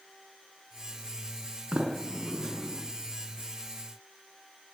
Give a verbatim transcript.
(no speech)